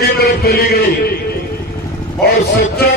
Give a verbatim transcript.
तली गई और सच्चा